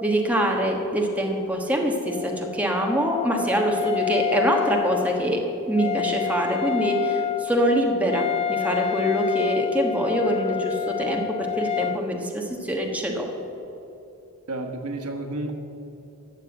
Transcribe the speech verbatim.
dedicare del tempo sia a me stessa, a ciò che amo, ma sia allo studio, che è un'altra cosa che mi piace fare, quindi sono libera di fare quello che, che voglio con il giusto tempo, perché il tempo a mia disposizione ce l'ho. Certo, quindi diciamo che comunque